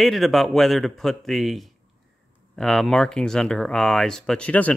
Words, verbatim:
debated about whether to put the uh, markings under her eyes, but she doesn't